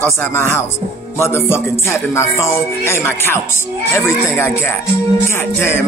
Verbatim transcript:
outside my house. Motherfucking tapping my phone, ain't my couch. Everything I got. Goddamn.